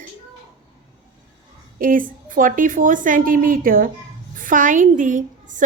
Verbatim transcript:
is forty-four centimeters. Find the